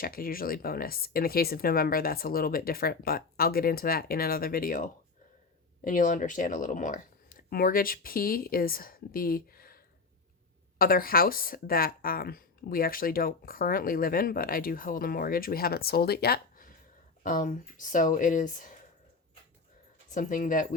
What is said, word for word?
check is usually bonus. In the case of November, that's a little bit different, but I'll get into that in another video and you'll understand a little more. Mortgage P is the other house that um, we actually don't currently live in, but I do hold a mortgage. We haven't sold it yet. Um, so it is something that we